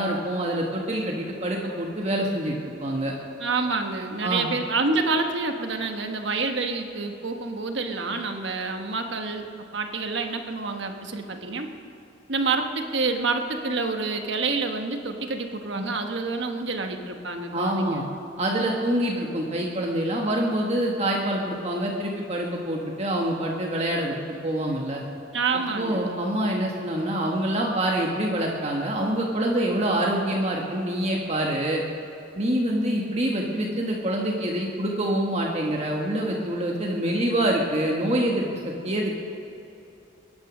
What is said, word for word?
இருக்கும். அதில தொட்டில் கட்டிட்டு படுக்க போட்டு வேலை செஞ்சுட்டு இருப்பாங்க. ஆமாங்க. ஆ. நெறைய பேர் அந்த காலத்திலேயே அப்படிதானங்க. இந்த வயல்வெளிக்கு போகும்போதெல்லாம் நம்ம அம்மாக்கள், பாட்டிகள்லாம் என்ன பண்ணுவாங்க அப்படின்னு சொல்லி பார்த்தீங்கன்னா, இந்த மரத்துக்கு மரத்துக்குள்ள ஒரு கிளையில வந்து தொட்டி கட்டி போட்டுருவாங்க. அதில தானே ஊஞ்சல் ஆடிட்டு இருப்பாங்க ஆமா. குழந்தைங்க. அதில தூங்கிட்டு இருக்கும் கை குழந்தைலாம். வரும்போது தாய்ப்பால் குடுப்பாங்க. திருப்பி படுக்க போட்டுட்டு அவங்க பாட்டுக்கு விளையாட விட்டுட்டு போவாங்கல்ல. அப்போ ஆமாங்க. அம்மா என்ன சொன்னாங்கன்னா, "அவங்கலாம் பாரு எப்படி வளர்க்குறாங்க. அவங்க குழந்தை எவ்வளோ ஆரோக்கியமா இருக்குன்னு நீயே பாரு. நீ வந்து இப்படியே வச்சு வச்சு இந்த குழந்தைக்கு எதையும் குடுக்கவும் மாட்டேங்கிற. உள்ள வச்சு உள்ள வச்சு அது மெலிவா இருக்கு. நோய் எதிர்ப்பு சக்தியே அதுக்கு